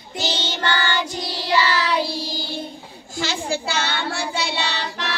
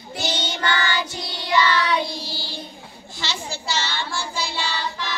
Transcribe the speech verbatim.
ती माझी आई हसता मजला